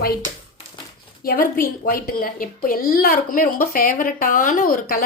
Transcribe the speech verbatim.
White எவர் green ஒயிட்டுங்க. எப்போ எல்லாருக்குமே ரொம்ப ஃபேவரட்டான ஒரு கலர்